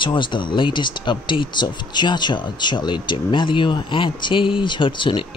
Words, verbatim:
towards the latest updates of Cha Cha, Charli D'Amelio and Tay Hudson